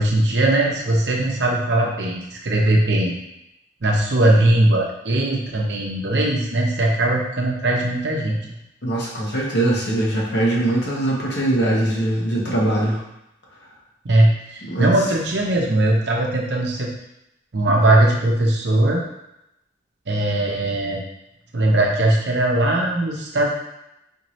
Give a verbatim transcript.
Hoje em dia, né, se você não sabe falar bem, escrever bem na sua língua e também em inglês, né, você acaba ficando atrás de muita gente. Nossa, com certeza, Cida, já perde muitas oportunidades de, de trabalho. É. Não, outro Mas, dia mesmo, eu estava tentando ser uma vaga de professor, é, vou lembrar que acho que era lá nos Estados